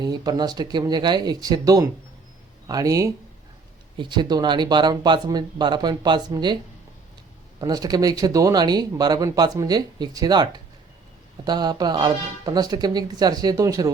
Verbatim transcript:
आणि पन्नास टक्के म्हणजे काय एकशे दोन आणि एकशे दोन आणि बारा पॉईंट पाच म्हणजे बारा पॉईंट पाच म्हणजे पन्नास टक्के म्हणजे एकशे दोन आणि बारा पॉईंट पाच म्हणजे एकशे आठ. आता आपण पन्नास टक्के म्हणजे किती चारशे दोनशे रुपये